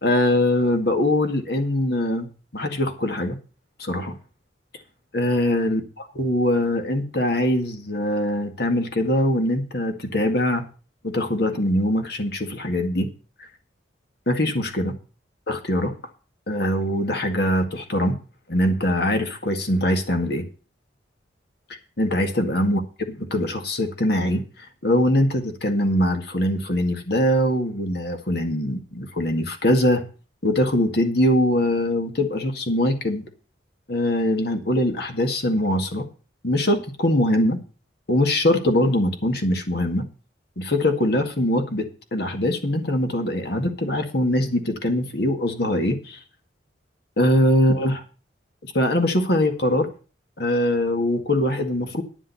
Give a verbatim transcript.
أه بقول إن محدش بياخد كل حاجة بصراحة. أه لو أنت عايز أه تعمل كده، وإن أنت تتابع وتاخد وقت من يومك عشان تشوف الحاجات دي، مفيش مشكلة، ده اختيارك. أه وده حاجة تحترم، إن أنت عارف كويس أنت عايز تعمل إيه. إن أنت عايز تبقى مواكب وتبقى شخص اجتماعي، أه وإن أنت تتكلم مع الفلان الفلاني في ده، ولا فلان الفلاني في كذا، وتاخد وتدي و- وتبقى شخص مواكب. آه، اللي هنقول الأحداث المعاصرة مش شرط تكون مهمة، ومش شرط برضو ما تكونش مش مهمة. الفكرة كلها في مواكبة الأحداث، وإن أنت لما تقعد أي قعدة تبقى عارف هو الناس دي بتتكلم في إيه وقصدها إيه. آه فأنا بشوفها هي قرار، آه وكل واحد المفروض